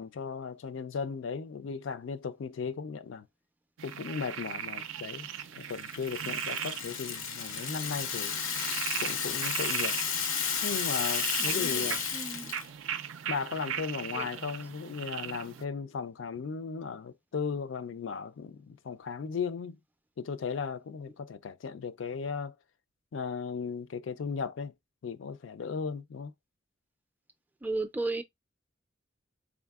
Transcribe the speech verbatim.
cho cho nhân dân đấy, đi làm liên tục như thế cũng nhận là cũng cũng mệt mỏi mà đấy, còn chưa được nhận trợ cấp thế thì mà mấy năm nay thì cũng cũng tội nghiệp. Nhưng mà thế thì bà có làm thêm ở ngoài không? Ví dụ như là làm thêm phòng khám ở tư hoặc là mình mở phòng khám riêng ấy. Thì tôi thấy là cũng có thể cải thiện được cái uh, cái cái thu nhập ấy thì cũng phải đỡ hơn đúng không? Ừ, tôi